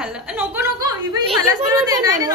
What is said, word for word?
नको नको ही मला